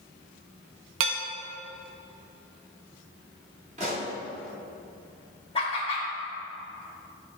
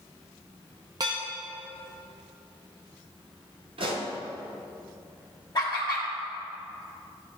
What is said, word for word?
(no speech)